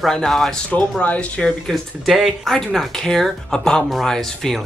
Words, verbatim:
Right now, I stole Mariah's chair because today I do not care about Mariah's feelings.